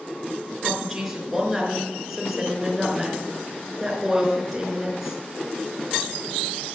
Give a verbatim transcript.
One juice of one lemon, some cinnamon and nutmeg. Let boil fifteen minutes.